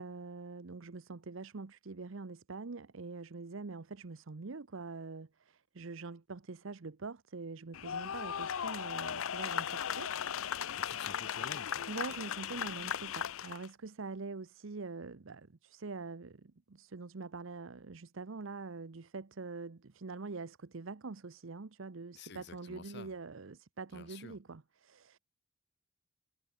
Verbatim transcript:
Heu, donc je me sentais vachement plus libérée en Espagne et heu, je me disais: «Mais en fait, je me sens mieux, quoi, heu, je j'ai envie de porter ça, je le porte» et je me posais même pas la question, heu, tu vois, avant de partir. Tu te sentais toi-même, quoi. Ouais, je me sentais moi-même, c'est ça. Alors est-ce que ça allait aussi, heu, bah, tu sais, heu, ce dont tu m'as parlé, heu, juste avant là, heu, du fait, heu, de finalement, il y a ce côté vacances aussi, hein, tu vois? De c'est C'est pas ton lieu exactement de ça, vie, heu, c'est pas ton bien lieu de sûr. vie, quoi.